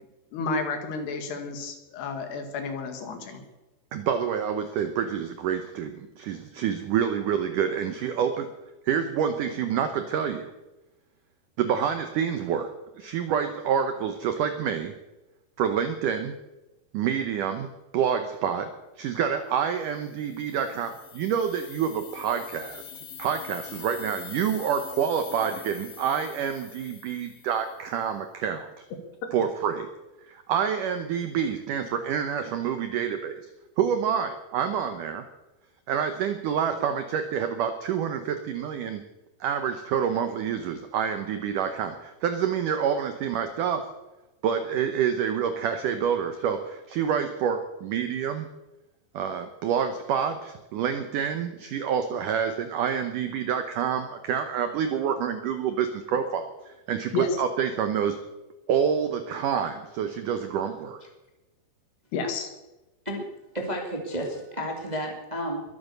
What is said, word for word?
my recommendations uh, if anyone is launching. And by the way, I would say Bridget is a great student. She's she's really, really good. And she opened, here's one thing she's not going to tell you. The behind the scenes work. She writes articles just like me for LinkedIn, Medium, Blogspot. She's got an I M D B dot com. You know that you have a podcast. Podcasters right now, you are qualified to get an I M D B dot com account for free. I M D B stands for International Movie Database. Who am I? I'm on there. And I think the last time I checked, they have about two hundred fifty million average total monthly users, I M D B dot com. That doesn't mean they're all going to see my stuff, but it is a real cachet builder. So she writes for Medium, uh, Blogspot, LinkedIn. She also has an I M D B dot com account, and I believe we're working on a Google Business Profile. And she puts yes. updates on those all the time, so she does the grunt work. Yes. And if I could just add to that, um,